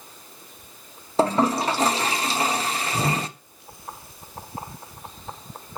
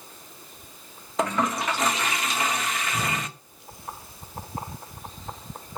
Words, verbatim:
(no speech)